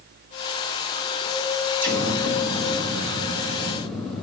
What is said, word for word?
(no speech)